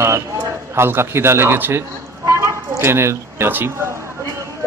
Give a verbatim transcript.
আর হালকা খিদা লেগেছে, ট্রেনের আছি।